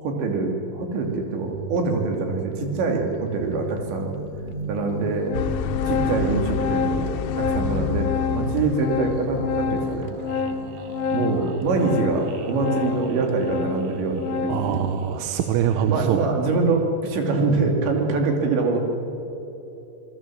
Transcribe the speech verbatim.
ホテル、ホテルって言っても大手ホテルじゃなくてちっちゃいホテルがたくさん並んで、ちっちゃい飲食店もたくさん並んで、街全体からなんていうんですかね、もう毎日がお祭りの屋台が並んでるような。ああ、それはもう、まあ、まあ、自分の主観で感覚的なもの。